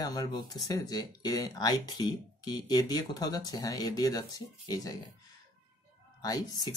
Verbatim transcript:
আমার বলতেছে যে আই থ্রি কি এ দিয়ে কোথাও যাচ্ছে, হ্যাঁ এ দিয়ে যাচ্ছে এই জায়গায়, আই সিক্স